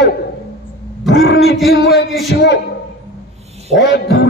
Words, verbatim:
दुर्नीतीमुळे Deshmukh